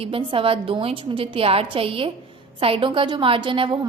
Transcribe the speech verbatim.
तकरीबन सवा दो इंच मुझे तैयार चाहिए। साइडों का जो मार्जिन है वो